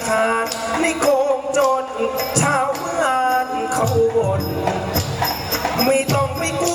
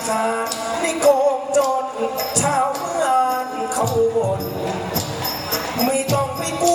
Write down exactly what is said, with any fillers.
นิโกงจนชาวเมืองเขาบ่นไม่ต้องไป